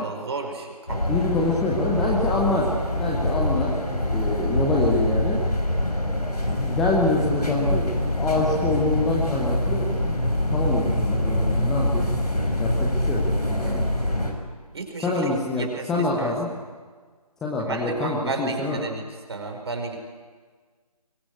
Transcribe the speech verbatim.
Zor bir şey. İyi bir promosyon yapalım. Belki almaz. Belki almaz. Ee, yola göre yani. Gelmiyorsun sanki. Aşık olduğundan kaynaklı. Tamam. Ne yapıyorsun? Yapacak bir şey yok. Sen hangisini yapıyorsun? Sen ne yaparsın? Sen ne yaparsın? Ben de, ben de gitmeden hiç istemem. Ben de gitmem.